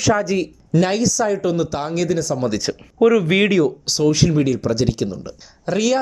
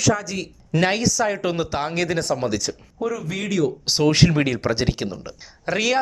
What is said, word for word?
ഷാജി നൈസായിട്ടൊന്ന് താങ്ങിയതിനെ സംബന്ധിച്ച് ഒരു video social മീഡിയയിൽ പ്രചരിക്കുന്നുണ്ട്. റിയ